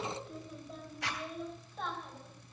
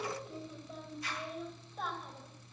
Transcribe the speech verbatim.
Che bambino parla.